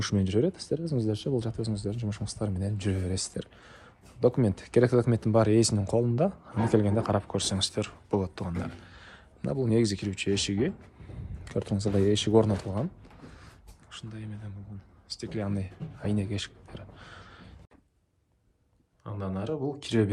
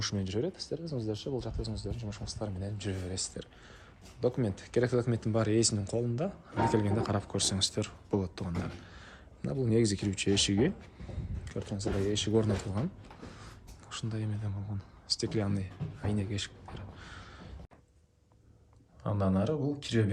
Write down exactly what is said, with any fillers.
Ушумен жүрө бересиздер, өзүңүздөрчө бул жакта өзүңүздөрдүн жумушуңуздар менен жүрө бересиздер. Документ, керектүү документтин баары ээсинин колунда. Аны келгенде карап көрсөңүздөр болот тугандар. Мына бул негизи кирүүчү эшиги. Көрдүңүздөр, эшик орнотулган. Ушундай эмеден болгон стеклянный айнек эшик. Андан ары бул кире